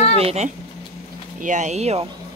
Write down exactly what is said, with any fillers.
Ver, né? E aí, ó,